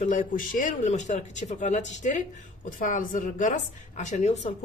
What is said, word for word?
باللايك والشير، واللي ما اشتركتش في القناه تشترك وتفعل زر الجرس عشان يوصل